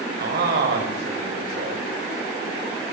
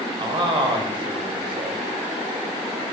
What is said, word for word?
Ah,